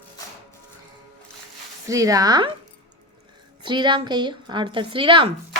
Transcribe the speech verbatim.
శ్రీరామ్ శ్రీరామ్ కయ్యో ఆడతాడు శ్రీరామ్